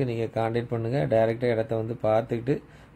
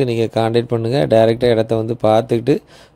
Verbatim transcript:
நீங்கள் கான்டாக்ட் பண்ணுங்கள். டைரெக்டாக இடத்த வந்து பார்த்துக்கிட்டு